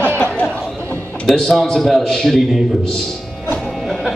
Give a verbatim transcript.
This song's about shitty neighbors.